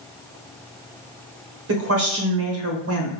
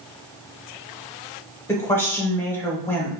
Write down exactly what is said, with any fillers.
The question made her wince.